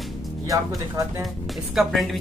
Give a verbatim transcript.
ये आपको दिखाते हैं, इसका प्रिंट भी